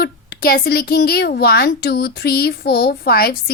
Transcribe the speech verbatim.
कैसे लिखेंगे, one two three four five six